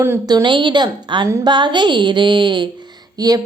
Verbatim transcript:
உன் துணையிடம் அன்பாக இரு.